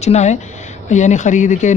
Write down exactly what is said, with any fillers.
बेचना है यानी ख़रीद के